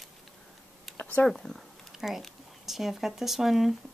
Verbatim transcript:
observe them. Alright, so I've got this one